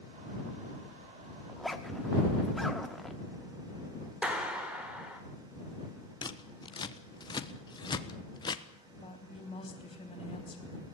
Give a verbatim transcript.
But we must give him an answer.